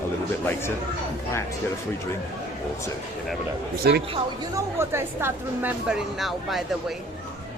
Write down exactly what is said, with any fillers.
a little bit later and perhaps get a free drink or two. You never know. You see me? Paul, you know what I start remembering now, by the way?